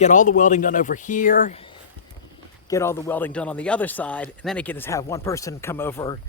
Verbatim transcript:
get all the welding done over here, get all the welding done on the other side, and then it can just have one person come over